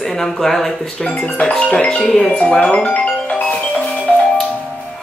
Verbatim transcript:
And I'm glad like the strength is like stretchy as well.